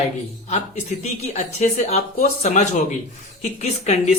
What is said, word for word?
आएगी। आप स्थिति की अच्छे से आपको समझ होगी कि किस कंडीशन